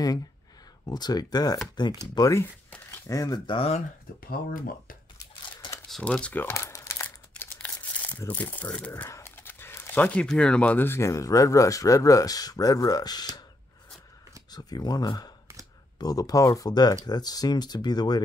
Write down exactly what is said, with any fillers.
We'll take that. Thank you, buddy. And the Don to power him up. So let's go a little bit further. So I keep hearing about this game is Red Rush, Red Rush, Red Rush. So if you want to build a powerful deck, that seems to be the way to